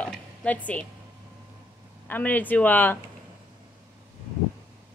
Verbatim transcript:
Let's see. I'm going to do a